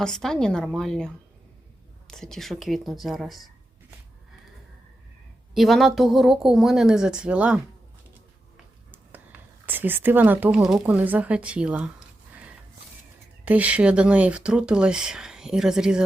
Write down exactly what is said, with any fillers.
Останні нормальні. Це ті, що квітнуть зараз. І вона того року у мене не зацвіла. Цвісти вона того року не захотіла. Те, що я до неї втрутилась і розрізала